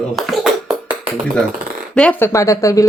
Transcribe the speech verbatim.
Of. Bir dakika. Ne yapsak bardakları birlikte?